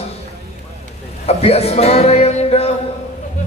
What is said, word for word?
Api asmara yang dalam